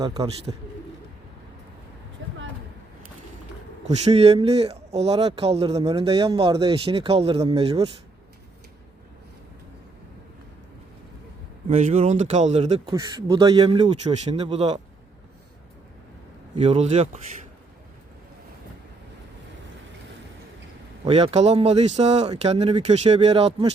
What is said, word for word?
Karıştı. Kuşu yemli olarak kaldırdım. Önünde yem vardı. Eşini kaldırdım mecbur. Mecbur onu kaldırdık. Kuş bu da yemli uçuyor şimdi. Bu da yorulacak kuş. O yakalanmadıysa kendini bir köşeye bir yere atmış.